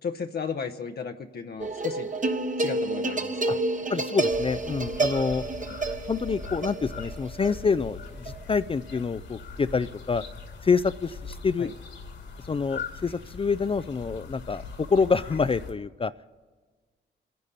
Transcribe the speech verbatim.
直接アドバイスをいただくっていうのは、少し違ったものがありますか？あ、やっぱりそうですね。うん、あの、ほんとにこう、なんていうんすかね、その先生の実体験っていうのをこう聞けたりとか、制作ししてる、はい。その制作する上でのそのなんか心構えというか